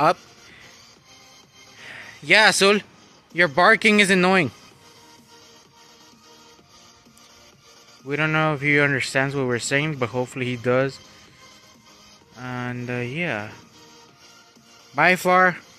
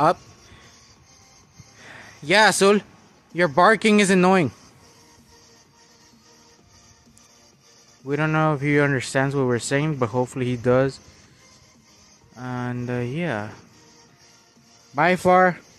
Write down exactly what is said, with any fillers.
Up. Yeah, Azul. Your barking is annoying. We don't know if he understands what we're saying, but hopefully he does. And uh, yeah. Bye, Far.